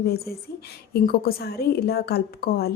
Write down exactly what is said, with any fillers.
వేసేసి ఇంకొకసారి ఇలా కలుపుకోవాలి.